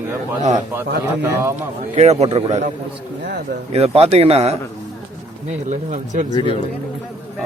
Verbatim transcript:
கீழே போட்டுறக்கூடாது. இதை பார்த்தீங்கன்னா